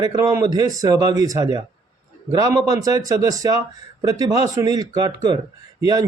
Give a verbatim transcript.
कार्यक्रमामध्ये सहभागी झाल्या. ग्रामपंचायत सदस्या प्रतिभा सुनील काटकर यांची